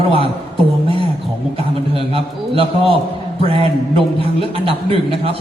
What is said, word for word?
ระหว่างตัวแม่ของวงการบันเทิงครับแล้วก็แบรนด์นมทางเลือกอันดับหนึ่งนะครับ